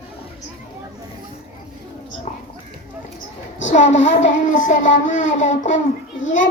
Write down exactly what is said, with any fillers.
Assalamualaikum.